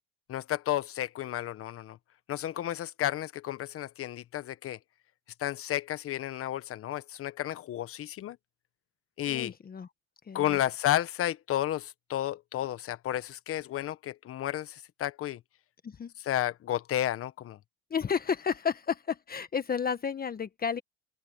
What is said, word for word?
No está todo seco y malo, no, no, no. No son como esas carnes que compras en las tienditas de que están secas y vienen en una bolsa, no, esta es una carne jugosísima Uy, y no, qué con la delicia. salsa y todos los todo todo, o sea, por eso es que es bueno que tú muerdas ese taco y, Ujú. o sea, gotea, ¿no? Como Esa es la señal de Cali.